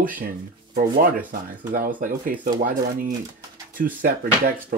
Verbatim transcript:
ocean for water signs, because I was like, okay, so why do I need two separate decks for